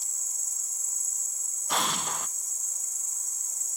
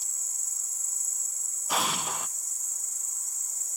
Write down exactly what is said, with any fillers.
(no speech)